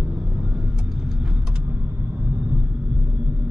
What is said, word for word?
(no speech)